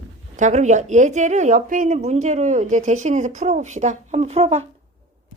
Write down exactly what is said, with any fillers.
자, 그럼 여, 예제를 옆에 있는 문제로 이제 대신해서 풀어봅시다. 한번 풀어봐.